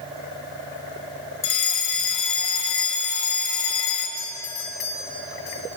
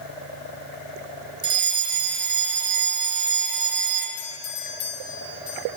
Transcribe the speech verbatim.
(no speech)